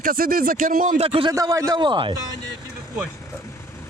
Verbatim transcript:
Сидить за кермом, так уже давай, давай. Які ви хочете.